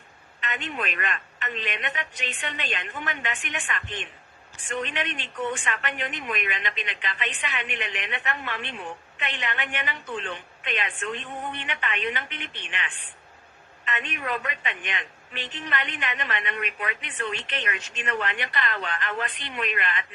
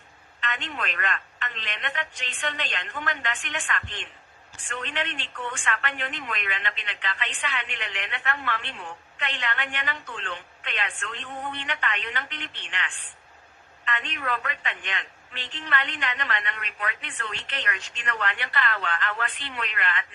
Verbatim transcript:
Ani Moira, ang Lenneth at Jaisal na yan humanda sila sakin. Zoe, narinig ko usapan nyo ni Moira na pinagkakaisahan nila Lenneth ang mommy mo, kailangan niya ng tulong, kaya Zoe uuwi na tayo ng Pilipinas. Ani Robert Tanyag, making mali na naman ang report ni Zoe kay Urge, ginawa niyang kaawa-awa si Moira at